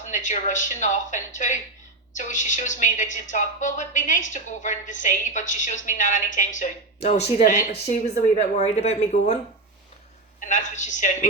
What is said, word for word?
that you're rushing off into. So she shows me that you thought, well, it would be nice to go over and to see, but she shows me not anytime soon. No, she didn't. Um, she was a wee bit worried about me going. And that's what she said to me.